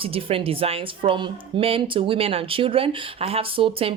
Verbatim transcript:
different designs from men to women and children. I have sold ten